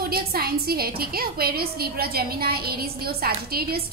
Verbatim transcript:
zodiac signs ही है, ठीक है, Aquarius, Libra, Gemini, Aries, Leo, Sagittarius,